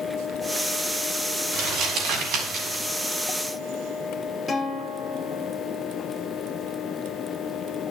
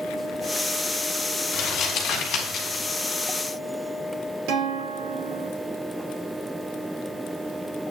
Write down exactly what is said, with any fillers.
(no speech)